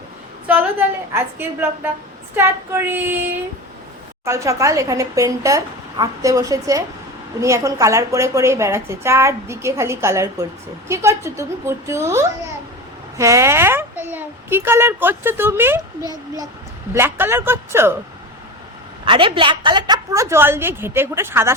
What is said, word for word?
চলো তাহলে আজকের ব্লগটা স্টার্ট করি। সকাল সকাল এখানে পেন্টার আঁকতে বসেছে, উনি এখন কালার করে করেই বেড়াচ্ছে, চারদিকে খালি কালার করছে। কি করছো তুমি পুচু? হ্যাঁ কি কালার করছো তুমি? ব্ল্যাক কালার করছো? আরে ব্ল্যাক কালারটা পুরো জল দিয়ে ঘেটে ঘুটে সাদা